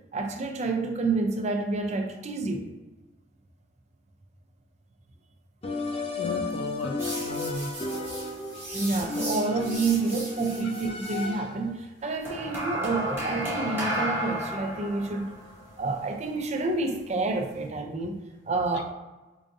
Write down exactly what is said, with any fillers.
actually trying to convince you that we are trying to tease you. Oh God. Yeah, so all of these, you know, spooky things really happen, and I feel, you know, uh, actually, that question, I think we should, uh, I think we shouldn't be scared of it. I mean, uh,